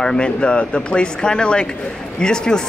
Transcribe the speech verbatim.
environment. The the place kind of like, you just feel